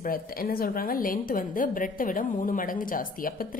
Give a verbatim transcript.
breadth. என்ன சொல்றாங்க? length வந்து breadth விட மூணு மடங்கு ஜாஸ்தி. அப்ப